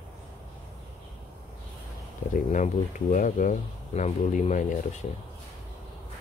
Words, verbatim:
dari enam puluh dua ke enam puluh lima ini harusnya.